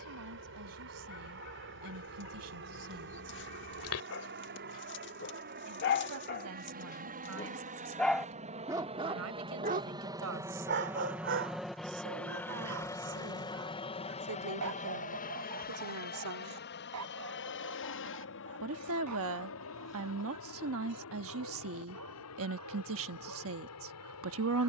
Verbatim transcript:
This represents one of the artist's spirit. When I begin to think in thus, so perhaps, said Lady Hope, putting her aside. What if there were, I am not so nice as you see, in a condition to say it, but you were on